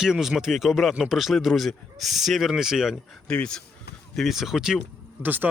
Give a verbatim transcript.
кинув з Матвійка, обратно прийшли, друзі, северне сіяння. Дивіться, дивіться, хотів достати.